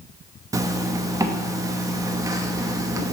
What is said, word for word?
(no speech)